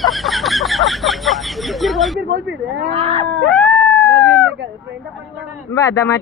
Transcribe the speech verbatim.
Goal, goal, goal. Ba,